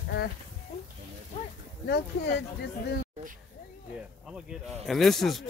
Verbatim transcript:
Uh, no kids, just doing it. Yeah, I'm gonna get. Uh, and this is